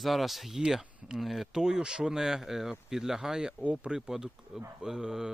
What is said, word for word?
Зараз є тою, що не підлягає оприпадку